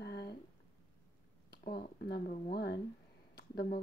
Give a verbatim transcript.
that, well, number one, the